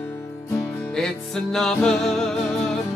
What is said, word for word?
It's another